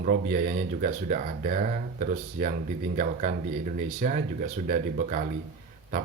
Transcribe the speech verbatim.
umroh biayanya juga sudah ada, terus yang ditinggalkan di Indonesia juga sudah dibekali.